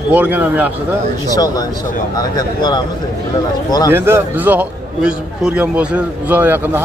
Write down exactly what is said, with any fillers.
Borgan ham yaxshi-da. Inshaalloh, inshaalloh. Harakat qilamiz, bilamiz. Endi bizni o'z ko'rgan bo'lsangiz, uzoq yaqinda